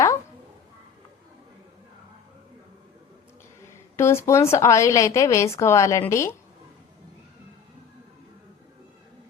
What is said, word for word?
Two spoons oil అయితే వేసుకోవాలండి.